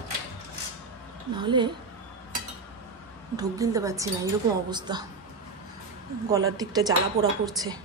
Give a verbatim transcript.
নাহলে ঢোক গিলতে পারছি না, এরকম অবস্থা, গলার দিকটা জ্বালা পোড়া করছে।